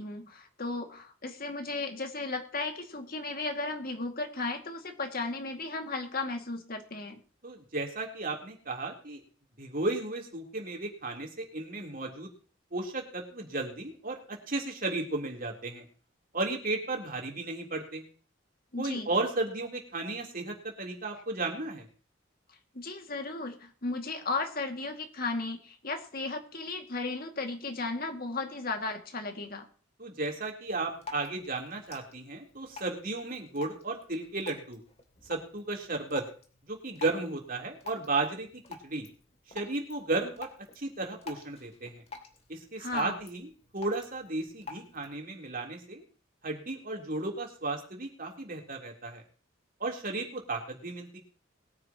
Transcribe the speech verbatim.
हूँ। तो इससे मुझे जैसे लगता है कि सूखे मेवे अगर हम भिगोकर खाएँ तो उसे पचाने में भी हम हल्का महसूस करते हैं। तो जैसा कि आपने कहा कि भिगोए हुए सूखे मेवे खाने से इनमें मौजूद पोषक तत्व जल्दी और अच्छे से शरीर को मिल जाते हैं और ये पेट पर भारी भी नहीं पड़ते। कोई जी। और सर्दियों के खाने या सेहत का तरीका आपको जानना है? जी ज़रूर, मुझे और सर्दियों के खाने या सेहत के लिए घरेलू तरीके जानना बहुत ही ज़्यादा अच्छा लगेगा। तो जैसा कि आप आगे जानना चाहती हैं, तो सर्दियों में गुड़ और तिल के लड्डू, सत्तू का शरबत जो कि गर्म होता है और बाजरे की खिचड़ी शरीर को गर्म और अच्छी तरह पोषण देते हैं। इसके साथ हाँ। ही थोड़ा सा देसी घी खाने में मिलाने से हड्डी और जोड़ों का स्वास्थ्य भी काफी बेहतर रहता है और शरीर को ताकत भी मिलती है।